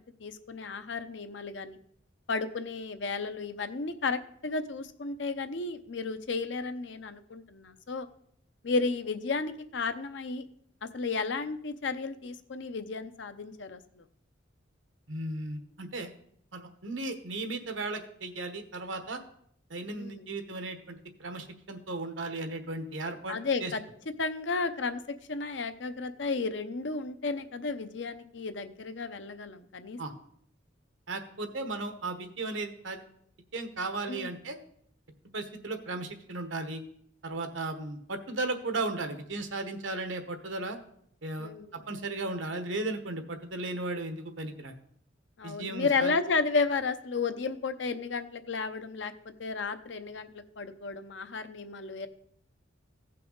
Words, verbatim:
తీసుకునే ఆహార నియమాలు గాని, పడుకునే వేళలు ఇవన్నీ కరెక్ట్‌గా చూసుకుంటే గాని మీరు చేయలేరని నేను అనుకుంటున్నా. సో, మీరు ఈ విజయానికి కారణమయ్యి అసలు ఎలాంటి చర్యలు తీసుకొని ఈ విజయాన్ని సాధించారసలు? హ్మ్. అంటే మనం అన్నీ నియమిత వేళకి చెయ్యాలి. తర్వాత దైనందిన హ్మ్. జీవితం అనేటువంటిది క్రమశిక్షణతో ఉండాలి అనేటువంటి ఏర్పాట్లు అదే చేసుకుని ఖచ్చితంగా క్రమశిక్షణ, ఏకాగ్రత ఈ రెండు ఉంటేనే కదా విజయానికి దగ్గరగా వెళ్ళగలం ఆ! కనీసం. లేకపోతే మనం ఆ విజయం అనేది సాధి విజయం కావాలి హ్మ్. అంటే ఎట్టి పరిస్థితిలో క్రమశిక్షణ ఉండాలి. తర్వాత హ్మ్, పట్టుదల కూడా ఉండాలి. విజయం సాధించాలనే పట్టుదల ఆహ్, హ్మ్. తప్పనిసరిగా ఉండాలి. అది లేదనుకోండి పట్టుదల లేనివాడు ఎందుకు పనికిరాడు. అవును. విజయం మీరెలా సాధి చదివేవారసలు? ఉదయం పూట ఎన్ని గంటలకు లేవడం? లేకపోతే రాత్రి ఎన్ని గంటలకు పడుకోవడం? ఆహార నియమాలు